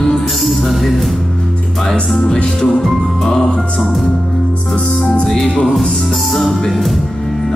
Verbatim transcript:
Hinterher, sie weisen Richtung Horizont, dass das ein Seebus besser wäre.